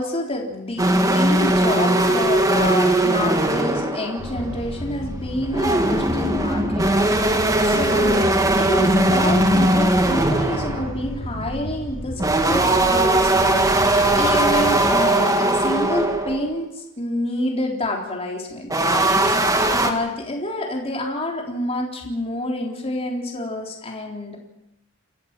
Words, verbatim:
Also, the, the jobs for young generation has been a digital market. So, companies have been hiring this kind of single pins needed the advertisement. Uh, there, there are much more influencers and